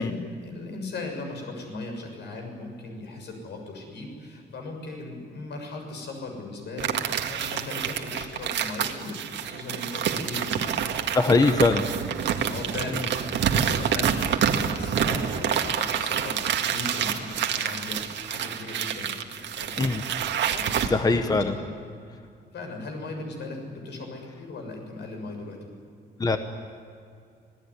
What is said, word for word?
الإنسان لو ما شربش مَيّة بشكل عام ممكن يحس بتوتر شديد، فممكن مرحلة السفر بالنسبة له تبقى محتاج ياخد شرب مَيّة وخصوصًا إن هو بالليل بيبقى ده حقيقي فعلًا. آه فعلًا ممكن فعلًا الإنسان في السفر ممكن يحصل له مشكلة جدًا. إمم. ده حقيقي فعلًا. فعلًا، هل المَيّة بالنسبة لك بتشرب مَيّة كتير والّا أنت مقلِّل مَيّة دلوقتي؟ لأ.